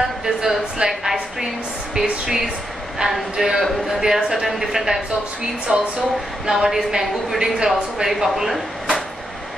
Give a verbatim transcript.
Desserts like ice creams, pastries, and uh, there are certain different types of sweets also. Nowadays mango puddings are also very popular.